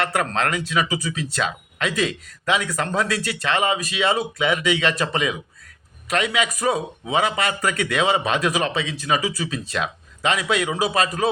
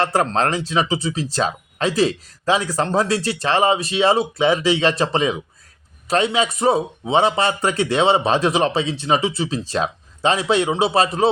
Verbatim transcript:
పాత్ర మరణించినట్టు చూపించారు. అయితే దానికి సంబంధించి చాలా విషయాలు క్లారిటీగా చెప్పలేదు. క్లైమాక్స్లో వరపాత్రకి దేవర బాధ్యతలు అప్పగించినట్టు చూపించారు. దానిపై రెండో పార్టీలో